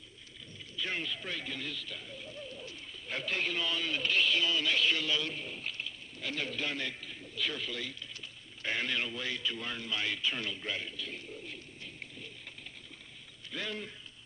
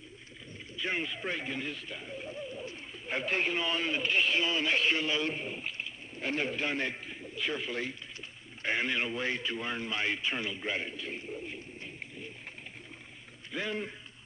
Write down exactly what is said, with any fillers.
General Sprague and his staff have taken on an additional and extra load, and have done it cheerfully and in a way to earn my eternal gratitude. Then